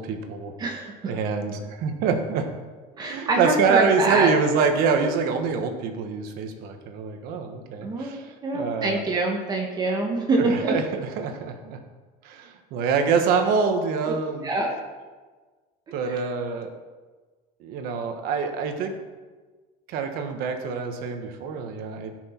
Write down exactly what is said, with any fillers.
people, and I've that's heard kinda what about he said, he that. was like, yeah, he's like, "Only old people use Facebook," and I'm like, "Oh, okay." Mhm, yeah, thank Uh you, thank you. Right. Like, I guess I'm old, you know? Yep. But, uh, you know, I I think kinda coming back to what I was saying before, like, I